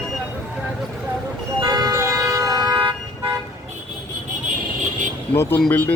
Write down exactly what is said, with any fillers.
নতুন বিল্ডিং